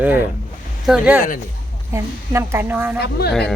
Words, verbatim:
เออโทษเด้อน้ำกันเนาะเนาะ